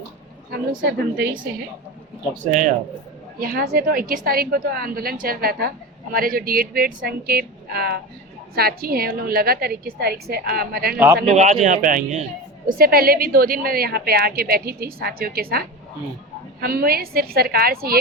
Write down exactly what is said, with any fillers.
हम लोग सर धमतरी से हैं। कब से हैं आप? यहाँ से तो इक्कीस तारीख को तो आंदोलन चल रहा था। हमारे जो डी एड बी एड संघ के आ, साथी हैं उन लोग लगातार इक्कीस तारीख से मरण। आप लोग आज यहाँ पे आई हैं? उससे पहले भी दो दिन मैं यहाँ पे आके बैठी थी साथियों के साथ। हमें सिर्फ सरकार से ये